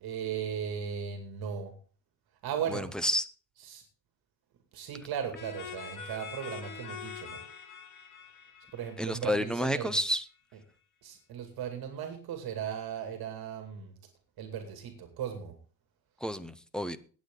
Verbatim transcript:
Eh, no. Ah, Bueno, bueno. pues s- Sí, claro, claro. O sea, en cada programa que hemos dicho, ¿no? Por ejemplo, en Los Padrinos Evangelizador. Mágicos, eh, En Los Padrinos Mágicos era, era mm, el verdecito, Cosmo. Cosmo, obvio.